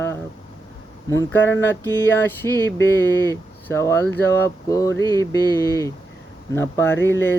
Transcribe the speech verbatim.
মুনকার নাকি আসিবে সওয়াল জবাব করিবে না পারিলে